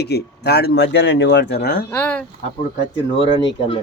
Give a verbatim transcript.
తాడి మధ్యాహ్నం నివాడతానా అప్పుడు కత్తి నోరా నీకు అన్నాడు.